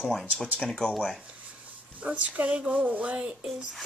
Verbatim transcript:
coins. What's going to go away? What's going to go away is